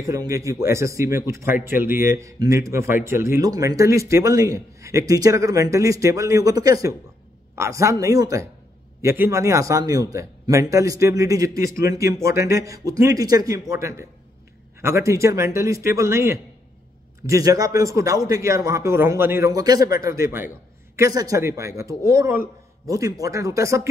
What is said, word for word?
देख रहे होंगे कि एसएससी में कुछ फाइट चल रही है, नीट में फाइट चल रही है, लोग मेंटली स्टेबल नहीं है। एक टीचर अगर मेंटली स्टेबल नहीं होगा तो कैसे होगा? आसान नहीं होता है, यकीन मानिए आसान नहीं होता है। मेंटल स्टेबिलिटी जितनी स्टूडेंट की इंपॉर्टेंट है उतनी ही टीचर की इंपॉर्टेंट है। अगर टीचर मेंटली स्टेबल नहीं है, जिस जगह पे उसको डाउट है कि यार वहां पे वो रहूंगा नहीं रहूंगा, कैसे बेटर दे पाएगा, कैसे अच्छा दे पाएगा? तो ओवरऑल बहुत इंपॉर्टेंट होता है सबकी